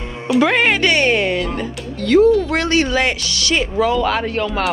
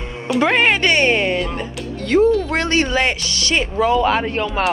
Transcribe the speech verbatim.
Brandon, you really let shit roll out of your mouth.